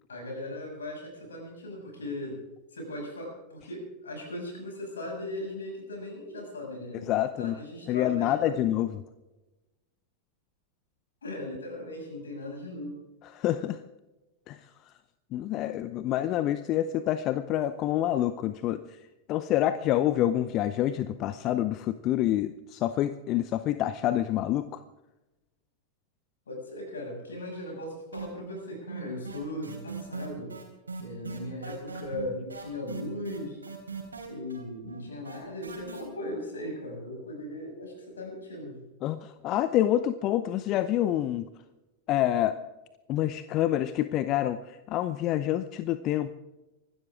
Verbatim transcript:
A galera vai achar que você tá mentindo, porque você pode falar. Porque as coisas que você sabe, eles meio que também já sabem, né? Exato, não A gente teria fala nada que. de novo. É, literalmente, não tem nada de novo. Não é, mais uma vez tu ia ser taxado pra, como um maluco. Tipo, então será que já houve algum viajante do passado, do futuro e só foi, ele só foi taxado de maluco? Pode ser, cara. Porque imagina, eu posso falar pra você, cara, eu sou do passado. É, na minha época não tinha luz e não tinha nada. E você fala, pô, eu sei, cara. Eu poderia. Acho que você tá mentindo. Ah, ah, tem um outro ponto. Você já viu um, é, umas câmeras que pegaram ah, um viajante do tempo.